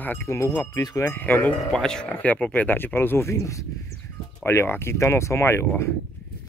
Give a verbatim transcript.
Aqui o novo aprisco, né? É o novo pátio aqui da propriedade para os ovinos. Olha, ó, aqui tem uma noção maior, ó.